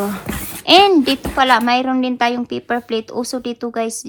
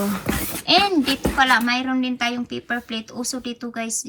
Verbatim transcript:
And dito pala, mayroon din tayong paper plate. Uso dito guys,